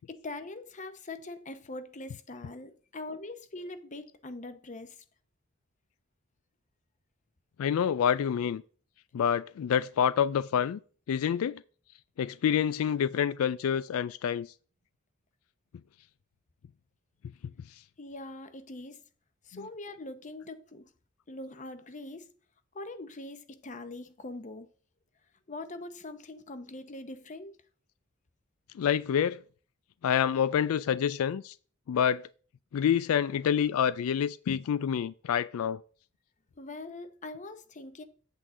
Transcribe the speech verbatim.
Italians have such an effortless style. I always feel a bit underdressed. I know what you mean, but that's part of the fun, isn't it? Experiencing different cultures and styles. Yeah, it is. So we are looking to look at Greece or a Greece Italy combo. What about something completely different? Like where? I am open to suggestions, but Greece and Italy are really speaking to me right now. Well, I was thinking